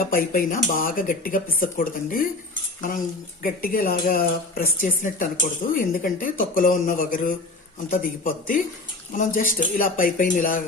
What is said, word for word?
పై పైన బాగా గట్టిగా పిసక్కూడదండి. మనం గట్టిగా ఇలాగా ప్రెస్ చేసినట్టు అనకూడదు, ఎందుకంటే తొక్కలో ఉన్న వగరు అంతా దిగిపోద్ది. మనం జస్ట్ ఇలా పై పైన ఇలా